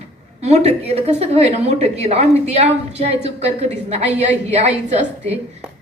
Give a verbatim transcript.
मोठं केलं कसं काय ना मोठं केलं आम्ही ती आमची आईचा उपकार कधीच ना आई आई ही आईच असते.